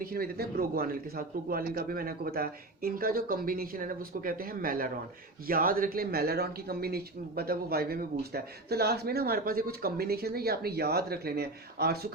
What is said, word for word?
में देते हैं प्रोग्वानिल के साथ। प्रोग्वानिल का भी मैंने आपको बताया, इनका जो कॉम्बिनेशन है ना उसको कहते हैं मेलारॉन। याद रख ले मेलारॉन की कॉम्बिनेशन, मतलब वो वाइवे में पूछता है। तो लास्ट में ना हमारे पास ये कुछ कॉम्बिनेशन है, ये आपने याद रख लेने हैं। आरसू